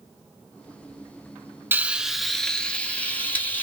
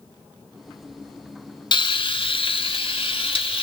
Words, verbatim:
(no speech)